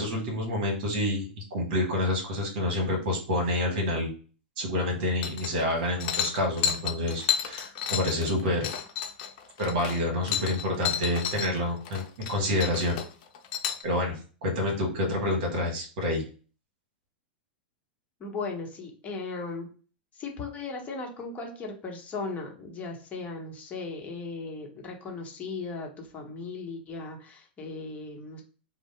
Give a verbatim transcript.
esos últimos momentos y, y cumplir con esas cosas que uno siempre pospone y al final seguramente ni, ni se hagan en muchos casos. Entonces, me parece súper, súper válido, ¿no? Súper importante tenerlo en, en consideración. Pero bueno, cuéntame tú, ¿qué otra pregunta traes por ahí? Bueno, sí. em, si pudiera cenar con cualquier persona, ya sea, no sé, eh, reconocida, tu familia, eh, no sé,